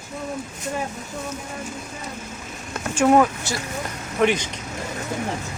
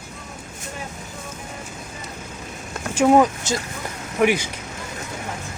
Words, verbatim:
Що вам треба? Що вам треба? Чому горішки?